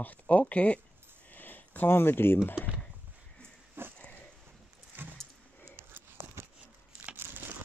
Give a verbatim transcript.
Okay, kann man mit leben.